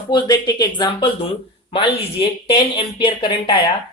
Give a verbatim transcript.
suppose that एक example दूं, मान लीजिए टेन एम्पियर करंट आया